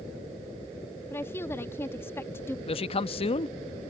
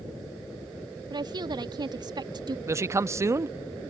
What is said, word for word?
But I feel that I can't expect to do- Will she come soon?